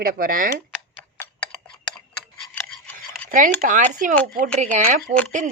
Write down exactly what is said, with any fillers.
விட போகிறேன். ஃப்ரெண்ட்ஸ் அரிசி மாவு போட்டிருக்கேன். போட்டு